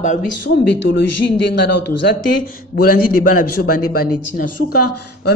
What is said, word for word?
ba biso mbetologie ndenga na otozate bolandi de bana biso bande banetina suka